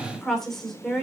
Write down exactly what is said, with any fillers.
process is very